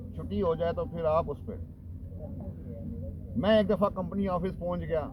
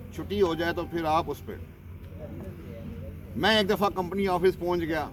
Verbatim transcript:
छुट्टी हो जाए तो फिर आप उस पर। मैं एक दफ़ा कंपनी ऑफिस पहुंच गया,